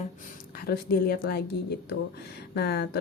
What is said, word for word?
harus dilihat lagi gitu. Nah